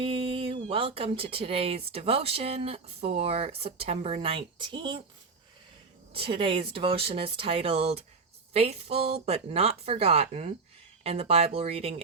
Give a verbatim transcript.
Welcome to today's devotion for September nineteenth. Today's devotion is titled Faithful but Not Forgotten, and the Bible reading